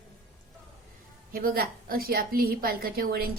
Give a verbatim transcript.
हे बघा, अशी आपली ही पालकाच्या वड्यांची